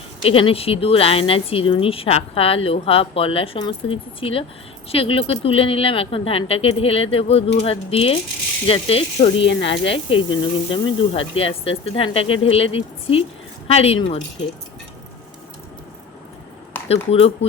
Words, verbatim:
এখানে সিঁদুর, আয়না, চিরুনি, শাখা, লোহা, পলা সমস্ত কিছু ছিল, সেগুলোকে তুলে নিলাম। এখন ধানটাকে ঢেলে দেবো দু হাত দিয়ে, যাতে ছড়িয়ে না যায়, সেই জন্য কিন্তু আমি দু হাত দিয়ে আস্তে আস্তে ধানটাকে ঢেলে দিচ্ছি হাঁড়ির মধ্যে। তো পুরো